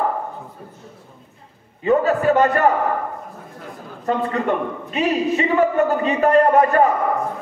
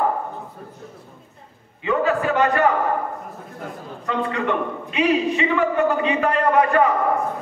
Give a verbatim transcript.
योगस्य भाषा संस्कृतम। गी श्रीमद्भगवद्गीताया भाषा